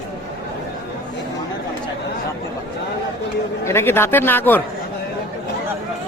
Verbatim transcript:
এটা কি দাঁতের নাগর?